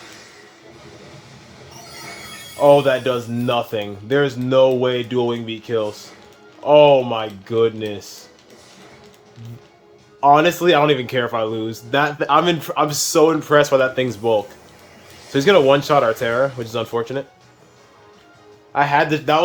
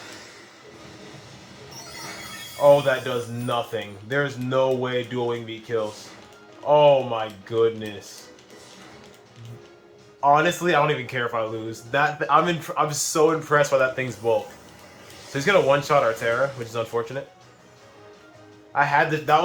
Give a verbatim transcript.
Oh, that does nothing. There's no way dual wing beat kills. Oh my goodness. Honestly, I don't even care if I lose. That th I'm in, I'm so impressed by that thing's bulk. So he's gonna one-shot our Terra, which is unfortunate. I had this. That